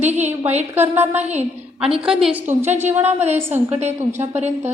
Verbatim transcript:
कधीही वाईट करणार नाहीत आणि कधीच तुमच्या जीवनामध्ये संकटे तुमच्यापर्यंत